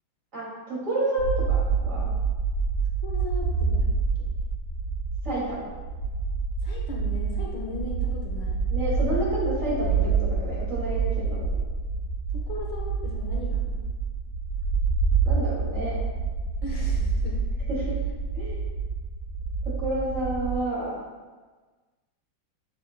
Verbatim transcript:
あ、所沢とかは所沢ってどこだっけ？埼玉。埼玉ね。埼玉全然行ったことない。ね、そう、なんだかんだ埼玉行ったことなくない？お隣だけど。所沢ってさ、何があんの？なんだろうね。所沢は、